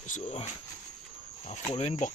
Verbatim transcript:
So, voll in den Bock.